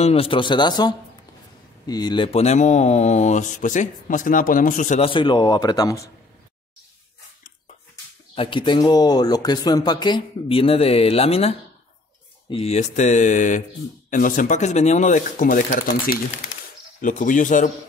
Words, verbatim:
Nuestro sedazo y le ponemos, pues sí, más que nada ponemos su sedazo y lo apretamos. Aquí tengo lo que es su empaque, viene de lámina y este, en los empaques venía uno de como de cartoncillo. Lo que voy a usar